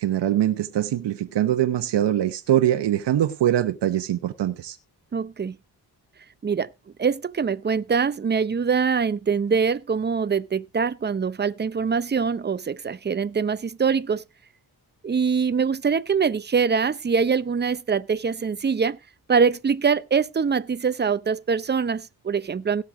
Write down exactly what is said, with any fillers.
Generalmente está simplificando demasiado la historia y dejando fuera detalles importantes. Ok. Mira, esto que me cuentas me ayuda a entender cómo detectar cuando falta información o se exagera en temas históricos. Y me gustaría que me dijeras si hay alguna estrategia sencilla para explicar estos matices a otras personas, por ejemplo, a mí.